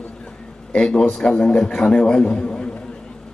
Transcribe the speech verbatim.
एक दोस्त का लंगर खाने वालों